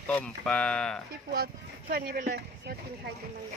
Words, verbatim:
ต้มปลาพี่พัวถ้วยนี้ไปเลยชอบกินไข่กินมันเลย